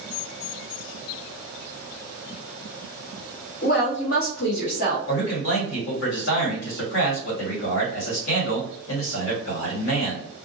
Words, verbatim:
Well, you must please yourself. Or who can blame people for desiring to suppress what they regard as a scandal in the sight of God and man?